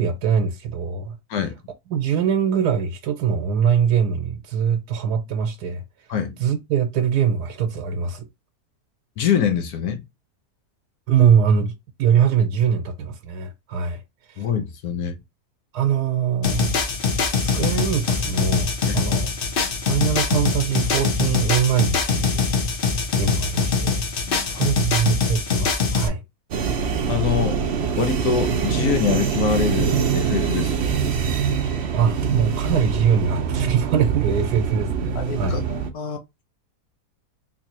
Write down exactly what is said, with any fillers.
やってないんですけど、はい。ここじゅうねんぐらい一つのオンラインゲームにずーっとハマってまして、はい。ずっとやってるゲームが一つあります。じゅうねんですよね。もう、あの、やり始めてじゅうねん経ってますね。はい。すごいですよね。あのースクエアエニックスの、はい。あの、ファイナルファンタジーフォーティーンオンラインっていうゲームがありまして、それずーっとやってます。はい。あの、割と自由に歩き回れる エフエフ ですよね。あ、もうかなり自由に遊びれる エフエフ ですね。あれかはい。な。